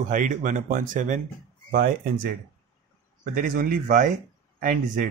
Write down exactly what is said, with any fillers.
to hide one upon seven y and z, but there is only y and z.